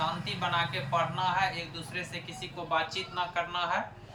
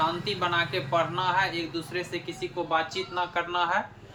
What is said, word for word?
शांति बना के पढ़ना है, एक दूसरे से किसी को बातचीत ना करना है।